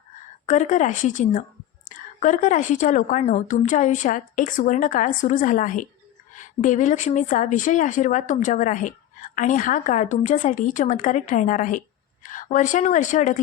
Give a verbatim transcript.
कर्क राशी चिन्ह. कर्क राशीच्या लोकांनो, तुमच्या आयुष्यात एक सुवर्णकाळ सुरू झाला आहे. देवी लक्ष्मीचा विशेष आशीर्वाद तुमच्यावर आहे आणि हा काळ तुमच्यासाठी चमत्कारिक ठरणार आहे. वर्षानुवर्षे अडकले